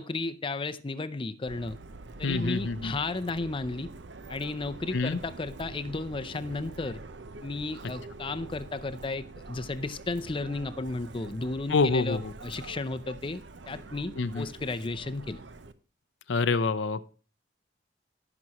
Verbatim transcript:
नोकरी त्यावेळेस निवडली करणं, तरी हं, हं, मी हं, हं. हार नाही मानली आणि नोकरी हं. करता-करता एक दोन वर्षांनंतर मी अ, अच्छा. काम करता-करता एक जसं डिस्टन्स लर्निंग आपण म्हणतो, दुरून हो, हो, हो, केलेलं हो. शिक्षण होतं ते, त्यात मी हं, हं. पोस्ट ग्रॅज्युएशन केलं. अरे वाह, वाह, वाह!